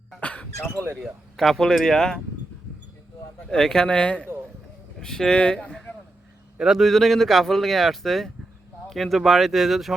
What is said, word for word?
কাফল area কাফল area এখানে সে এরা দুইজনে কিন্তু কাফল নিয়ে আসছে কিন্তু বাড়িতে